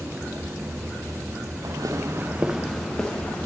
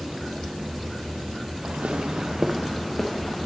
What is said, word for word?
(no speech)